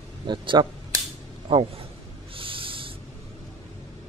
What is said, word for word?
Let's up. Oh.